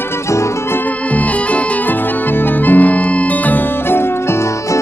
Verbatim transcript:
(no speech)